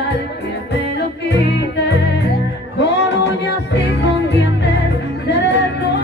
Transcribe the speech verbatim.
que me lo quite con uñas y con dientes.